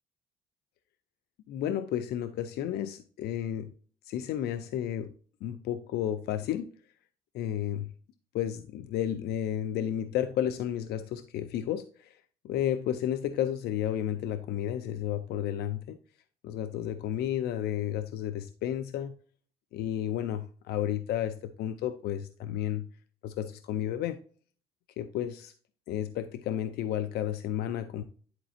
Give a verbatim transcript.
Bueno, pues en ocasiones, eh, sí se me hace un poco fácil, eh, pues del eh, delimitar cuáles son mis gastos que fijos, eh, pues en este caso sería obviamente la comida, ese se va por delante, los gastos de comida, de gastos de despensa y bueno, ahorita a este punto, pues también los gastos con mi bebé, que pues es prácticamente igual cada semana,